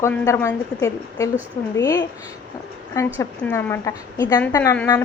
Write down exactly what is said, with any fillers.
కొందరు మందికి తెలు తెలుస్తుంది అని చెప్తుంది అనమాట. ఇదంతా నన్ను